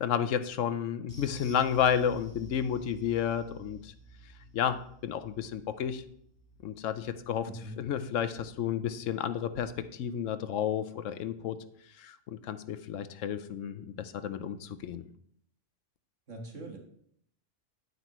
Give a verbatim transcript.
dann habe ich jetzt schon 'n bisschen Langeweile und bin demotiviert und ja, bin auch 'n bisschen bockig. Und da hatte ich jetzt gehofft, Mhm. ne, vielleicht hast du 'n bisschen andere Perspektiven da drauf oder Input und kannst mir vielleicht helfen, besser damit umzugehen. Natürlich.